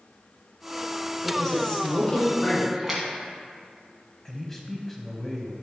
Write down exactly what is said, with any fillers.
It was a smoking furnace. And he speaks in a way